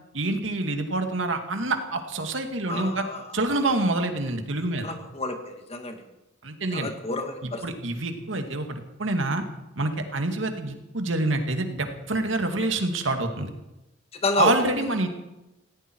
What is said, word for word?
ఏంటి ఈళ్ళు ఇది పాడుతున్నారా? అన్న ఒక ఆ! సొసైటీలోని ఒక ఆ! చులకన భావం మొదలైపోయిందండి తెలుగు మీద. చాలా మొదలైపోయింది. నిజంగా అండి. చాలా అంతెందుకండి. ఘోరమైన ఇప్పుడు పరిస్థితి. ఇవి ఎక్కువైతే ఒకటి ఎప్పుడైనా మనకి అణిచివేత ఎక్కువ జరిగినట్టయితే డెఫినిట్‌గా రెవల్యూషన్ స్టార్ట్ అవుతుంది. ఖచ్చితంగా అవుతుంది. ఆల్రెడీ మన